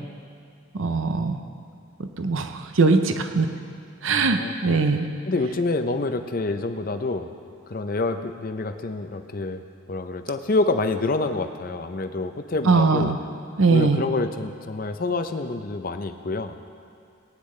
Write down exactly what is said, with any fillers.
어 그것도 뭐 여의치가 않는. 네. 근데 요즘에 너무 이렇게 예전보다도 그런 에어비앤비 같은 이렇게 뭐라 그랬죠? 수요가 많이 늘어난 것 같아요. 아무래도 호텔보다도 아 오히려 그런 걸 네. 좀 정말 선호하시는 분들도 많이 있고요.